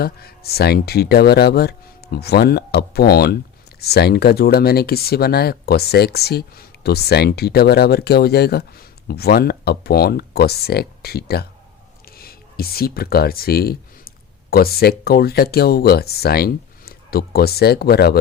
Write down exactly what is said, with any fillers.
Sine theta बराबर one upon sine का जोड़ा मैंने किससे बनाया, कोसेक से, तो साइन थीटा बराबर क्या हो जाएगा, वन अपॉन कोसेक थीटा। इसी प्रकार से कोसेक का उल्टा क्या होगा, साइन, तो कोसेक बराबर